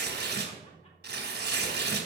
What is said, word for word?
(no speech)